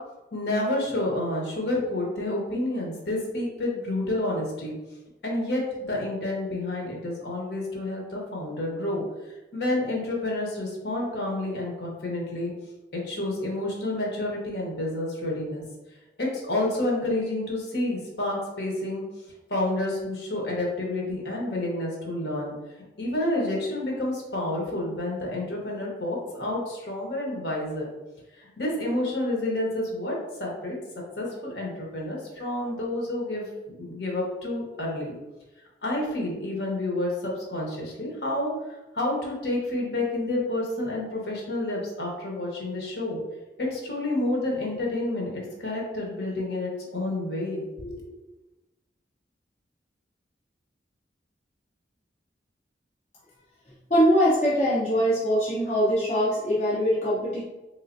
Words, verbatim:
never show, uh, sugarcoat their opinions. They speak with brutal honesty, and yet the intent behind it is always to help the founder grow. When entrepreneurs respond calmly and confidently, it shows emotional maturity and business readiness. It's also encouraging to see sparks pacing founders who show adaptability and willingness to learn. Even a rejection becomes powerful when the entrepreneur walks out stronger and wiser. This emotional resilience is what separates successful entrepreneurs from those who give, give up too early. I feel even viewers subconsciously how how to take feedback in their personal and professional lives after watching the show. It's truly more than entertainment, it's character building in its own way. One more aspect I enjoy is watching how the sharks evaluate competition